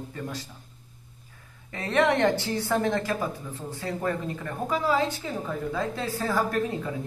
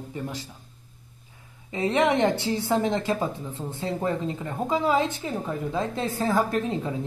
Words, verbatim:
ってました。えー、やや小さめなキャパっていうのはそのせんごひゃくにんくらい、他の愛知県の会場大体せんはっぴゃくにんから